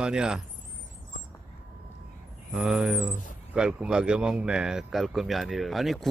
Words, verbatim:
Nia. 아유, 깔끔하게 먹네. 깔끔이 아니라. 아니,